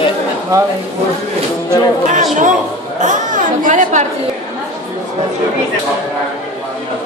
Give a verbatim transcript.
Nessuno. Ma quale parte?